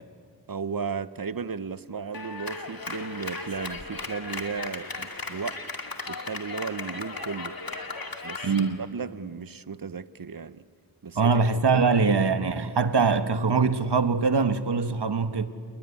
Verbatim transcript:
هو تقريبا اللي اسمع عنه ان هو في اتنين بلان، في بلان اللي هي الوقت، والتاني اللي هو اليوم كله، بس امم. المبلغ مش متذكر يعني. بس هو هي انا تقريبا بحسها غالية يعني، حتى كخروجة صحاب وكده مش كل الصحاب ممكن